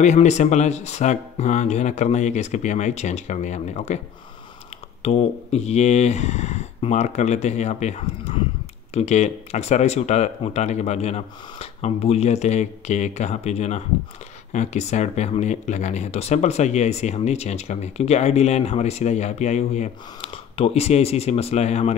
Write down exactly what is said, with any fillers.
अभी हमने सिंपल है जो है ना करना है कि इसके पी एम आई चेंज करनी है हमने। ओके, तो ये मार्क कर लेते हैं यहाँ पे, क्योंकि अक्सर ऐसे उठा उठाने के बाद जो है ना हम भूल जाते हैं कि कहाँ पे जो है ना किस साइड पे हमने लगाने हैं। तो सिंपल सा ये ऐसे हमने चेंज करनी है, क्योंकि आई डी लाइन हमारी सीधा यहाँ पे आई हुई है। तो इसी ऐसी से मसला है हमारे